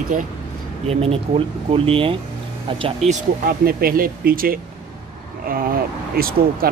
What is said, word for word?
ठीक है, ये मैंने खोल खोल लिए हैं। अच्छा, इसको आपने पहले पीछे आ, इसको कर